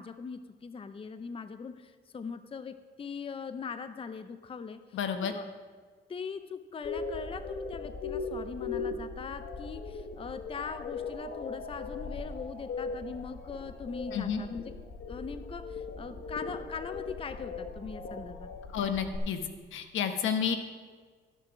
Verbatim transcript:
माझ्याकडून ही चुकी झाली आहे आणि माझ्याकडून समोरचं व्यक्ती नाराज झाले, दुखावले, बरोबर, ते चूक कळल्या कळल्या तुम्ही त्या व्यक्तीला सॉरी म्हणायला जातात की त्या गोष्टीला थोडासा अजून वेळ होऊ देतात आणि मग तुम्ही जातात? म्हणजे नेमकं काला कालावधी काय ठेवतात तुम्ही या संदर्भात? हो, नक्कीच. याचं मी